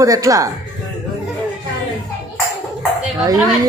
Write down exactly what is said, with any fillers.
ఎట్లా